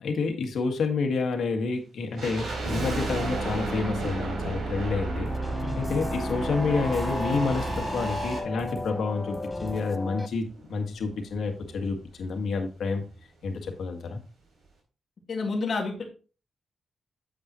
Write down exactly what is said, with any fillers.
అయితే ఈ social media అనేది ఈ అంటే ఈ మధ్య కాలంలో చాలా ఫేమస్ అయింది. చాలా ట్రెండ్ అయింది. అయితే ఈ సోషల్ మీడియా అనేది మీ మనస్తత్వానికి ఎలాంటి ప్రభావం చూపించింది? అది మంచి మంచి చూపించిందా? లేకపోతే చెడు చూపించిందా? మీ అభిప్రాయం ఏంటో చెప్పగలుగుతారా? అంటే ముందు నా అభిప్రా